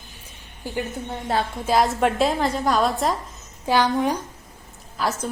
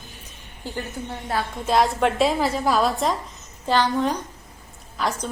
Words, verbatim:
इकडे तुम्हाला दाखवते, आज बर्थडे आहे माझ्या भावाचा, त्यामुळं आज